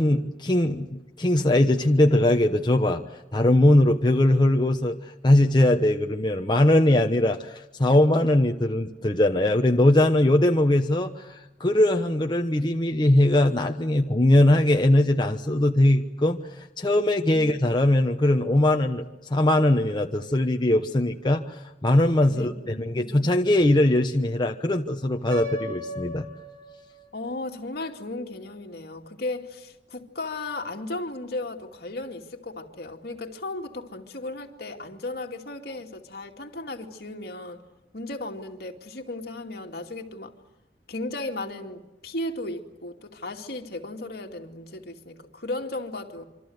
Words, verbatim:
킹, 킹, 킹 사이즈 침대 들어가기도 좁아. 다른 문으로 벽을 헐고서 다시 재야 돼. 그러면 만 원이 아니라 사, 오만 원이 들, 들잖아요. 우리 노자는 요 대목에서 그러한 거를 미리미리 해가 나중에 공연하게 에너지를 안 써도 되게끔 처음에 계획을 잘하면 그런 오만 원, 사만 원이나 더 쓸 일이 없으니까 만 원만 써도 되는 게 초창기에 일을 열심히 해라. 그런 뜻으로 받아들이고 있습니다. 어, 정말 좋은 개념이네요. 그게 국가 안전 문제와도 관련이 있을 것 같아요. 그러니까 처음부터 건축을 할 때 안전하게 설계해서 잘 탄탄하게 지으면 문제가 없는데 부실공사하면 나중에 또 막 굉장히 많은 피해도 있고 또 다시 재건설해야 되는 문제도 있으니까 그런 점과도